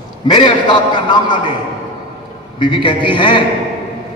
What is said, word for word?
मेरे अजदाद का नाम ना ले। बीवी कहती है